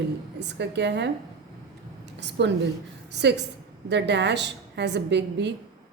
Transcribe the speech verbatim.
इसका क्या है? Spoon bill. Six, the dash has a big beak,